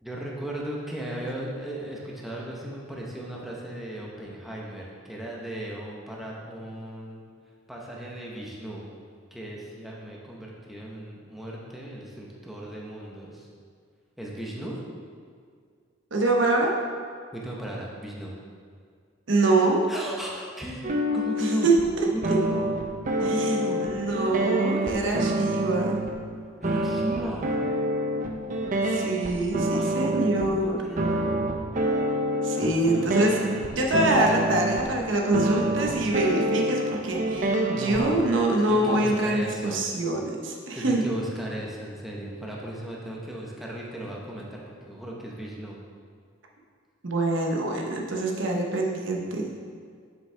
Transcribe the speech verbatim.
Yo recuerdo que había eh, escuchado algo así muy parecido a una frase de Oppenheimer, que era de un, para, un pasaje de Vishnu, que decía, me he convertido en muerte, el destructor de mundos. ¿Es Vishnu? ¿Última palabra? Última palabra, Vishnu. No. ¿Qué? ¿Cómo que no? ¿Cómo que no? ¿Cómo que no? No, era Shiva. Era Shiva. Sí, sí, señor. Sí, entonces yo te voy a dar la tarea para que la consultes y verifiques porque yo no, no voy a entrar en discusiones. Tengo que buscar eso, en serio. Para la próxima tengo que buscarlo y te lo voy a comentar porque juro que es Vishnu. Bueno, bueno, entonces quedaré pendiente.